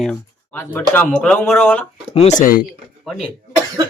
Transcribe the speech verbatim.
પાંચ બટકા મોકલાવું મારા વાળા હું છે પનીર